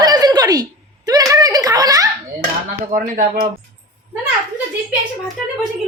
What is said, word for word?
দিন করি তুমি রান্না একদিন খাবে না? এই রান্না তো করনি তারপর না না তুমি তো জিপে এসে ভাত খেতে বসে